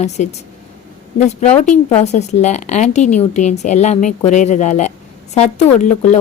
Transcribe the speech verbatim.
Acids. இந்த sprouting ப்ராசஸில் anti nutrients எல்லாமே குறையிறதால சத்து உடலுக்குள்ளே